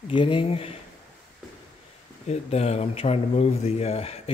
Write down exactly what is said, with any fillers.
getting it done. I'm trying to move the uh,